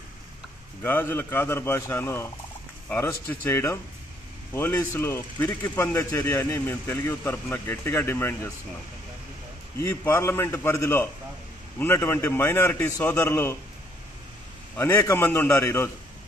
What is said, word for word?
గాజుల ఖాదర్ బాషాను arrest చేయడం పోలీసులు పిరికి పందే చర్య అని మేము తెలుగు తరఫున గట్టిగా డిమాండ్ చేస్తున్నాం. ఈ పార్లమెంటు పరిధిలో ఉన్నటువంటి మైనారిటీ సోదరులు అనేక మంది ఉన్నారు. ఈరోజు